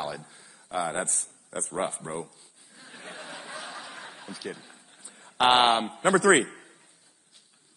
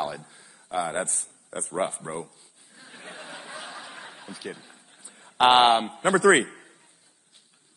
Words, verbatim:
salad. Uh, that's, that's rough, bro. I'm just kidding. Um, number three.